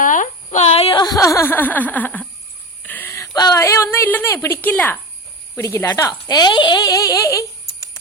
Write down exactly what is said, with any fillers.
വായോ വാ വാ. ഏ ഒന്നും ഇല്ലെന്നേ, പിടിക്കില്ല പിടിക്കില്ല കേട്ടോ. ഏയ് ഏയ് ഏയ് ഏയ്